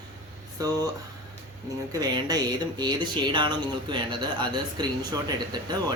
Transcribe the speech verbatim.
so നിങ്ങൾക്ക് വേണ്ട ഏതും ഏത് ഷെയ്ഡാണോ നിങ്ങൾക്ക് വേണ്ടത് അത് സ്ക്രീൻഷോട്ട് എടുത്തിട്ട്